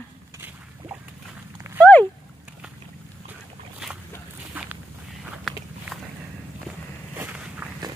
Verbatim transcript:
Uy!